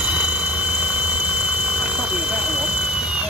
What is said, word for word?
上面在我